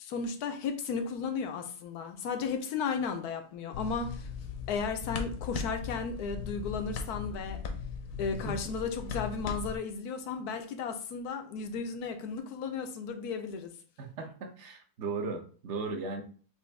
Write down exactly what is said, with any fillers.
sonuçta hepsini kullanıyor aslında. Sadece hepsini aynı anda yapmıyor. Ama eğer sen koşarken e, duygulanırsan ve e, karşında da çok güzel bir manzara izliyorsan belki de aslında yüzde yüzüne yakınını kullanıyorsundur diyebiliriz. Doğru, doğru yani